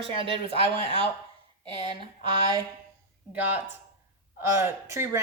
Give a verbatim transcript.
First thing I did was I went out and I got a tree branch